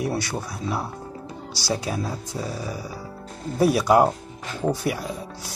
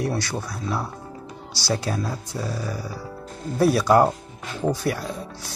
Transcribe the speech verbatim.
ونشوف هنا سكنات ضيقة وفي